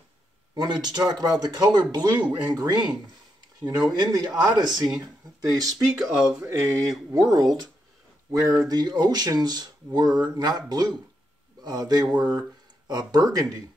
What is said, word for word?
Wanted to talk about the color blue and green. You know, in the Odyssey, they speak of a world where the oceans were not blue. Uh, they were uh, burgundy.